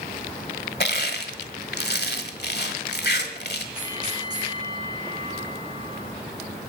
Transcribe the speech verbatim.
(no speech)